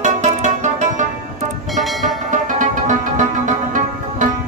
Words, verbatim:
(no speech)